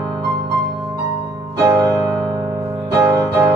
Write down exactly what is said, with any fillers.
(no speech)